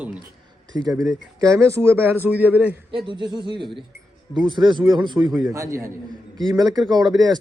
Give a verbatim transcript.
ਠੀਕ ਹੈ ਵੀਰੇ। ਕਿਵੇਂ ਸੂਏ ਬੈਠ ਸੂਈ ਦੀ ਆ ਵੀਰੇ? ਇਹ ਦੂਜੇ ਸੂਈ ਸੂਈ ਹੈ ਵੀਰੇ, ਦੂਸਰੇ ਸੂਏ ਹੁਣ ਸੂਈ ਹੋਈ ਹੈ। ਹਾਂਜੀ ਹਾਂਜੀ। ਕੀ ਮਿਲਕ ਰਿਕਾਰਡ ਵੀਰੇ?